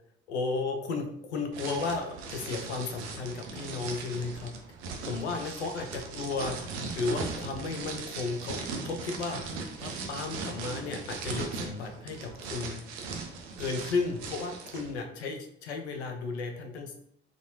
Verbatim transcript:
โอ้ คุณ คุณกลัวว่าจะเสียความสัมพันธ์กับพี่น้องใช่ไหมครับ? ผมว่านะเขาอาจจะกลัว หรือว่าความไม่มั่นคง เขา เขาคิดว่า ป๊า ป๊ากับม้าเนี่ยอาจจะยกสมบัติให้กับคุณเกินครึ่ง เพราะว่าคุณน่ะใช้ ใช้เวลาดูแลท่านตั้ง ส